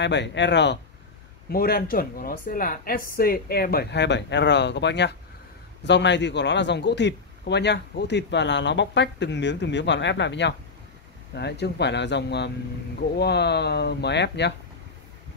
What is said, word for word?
hai bảy R. Model chuẩn của nó sẽ là S C E bảy hai bảy R các bác nhá. Dòng này thì của nó là dòng gỗ thịt các bác nhá, gỗ thịt và là nó bóc tách từng miếng từng miếng vào nó ép lại với nhau. Đấy, chứ không phải là dòng um, gỗ uh, em ép nhá.